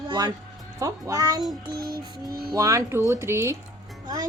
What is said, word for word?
One, four, one, two, three. One, two, three. One,